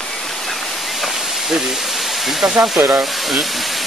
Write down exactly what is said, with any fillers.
Vedi? Il tasanto era